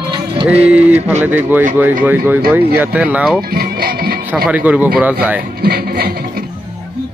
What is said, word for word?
এইফালেদি গৈ গৈ গৈ গৈ গৈ ইয়াতে নাও চাফাৰী কৰিব পৰা যায়।